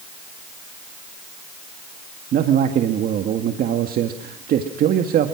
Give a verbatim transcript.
Nothing like it in the world. Old McDowell says, just fill yourself